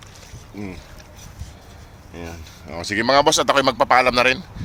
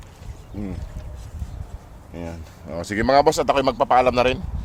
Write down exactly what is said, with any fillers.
Hmm. Ayan. O, sige mga boss, at ako'y magpapaalam na rin.